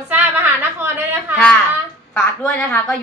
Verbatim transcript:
ซ่ามหานครด้วยนะคะฝากด้วยนะคะก็